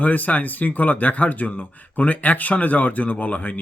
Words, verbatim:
হয়েছে আইন শৃঙ্খলা দেখার জন্য, কোনো অ্যাকশনে যাওয়ার জন্য বলা হয়নি।